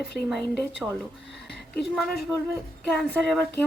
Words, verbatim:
Free মাইন্ডে চলো। কিছু মানুষ বলবে ক্যান্সারে আবার কেউ